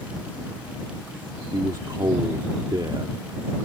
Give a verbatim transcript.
He was cold and dead.